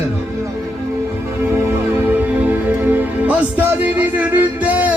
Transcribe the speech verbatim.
Hastanenin önünde